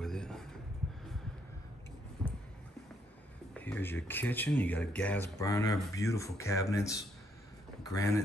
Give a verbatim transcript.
with it. Here's your kitchen. You got a gas burner, beautiful cabinets, granite